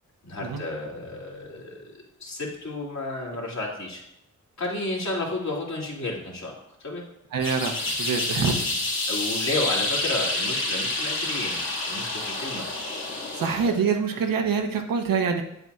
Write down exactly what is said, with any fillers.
نهار Mmh mh. السبت وما ما رجعتليش، قال لي إن شاء الله غدوة غدوة نجيبها لك إن شاء الله، قلت له باهي. أيا راه زاد ولاو على فكرة المشكلة مش في الأكل المشكلة في الكلمة. صحيت هي المشكل يعني هاذيك قُلتها يعني